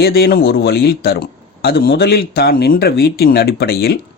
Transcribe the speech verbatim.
ஏதேனும் ஒரு வழியில் தரும். அது முதலில் தான் நின்ற வீட்டின் அடிப்படையில்